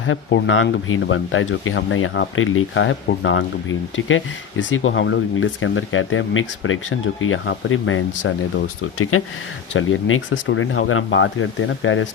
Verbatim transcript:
है पूर्णांक भिन्न बनता है, जो कि हमने यहाँ पर लिखा है पूर्णांक भिन्न। ठीक है, इसी को हम लोग इंग्लिश के अंदर कहते हैं मिक्स फ्रैक्शन, जो कि यहाँ पर ही मेंशन है दोस्तों। ठीक है, चलिए नेक्स्ट स्टूडेंट अगर हम बात करते हैं ना प्यारे